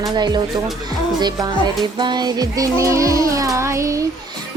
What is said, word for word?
गायलो होतो जे बाहेर बाहेर दुनिया आई